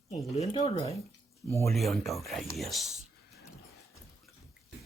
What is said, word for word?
Mongolian toad, right? Mongolian toad, right? Yes.